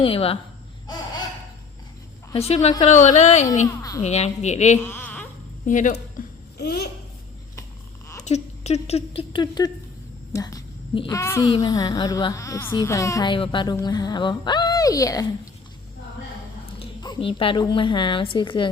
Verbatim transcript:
นี่บ่ชุดมาโครเลยนี่เห็นยังเดี๋ยวดินี่ให้ดูจุดจุดจุดจุดจุดจุดนะมีเอฟซีมาหาเอาดูว่าเอฟซีฝั่งไทยว่าปลาดุงมาหาบ่อ้ายเยอะเลยมีปลาดุงมาหาซื้อเครื่อง